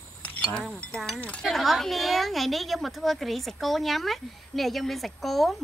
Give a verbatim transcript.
Ngọt miếng ngày đi giống một thua cái gì sạch cô nhắm á nè giống bên sạch cố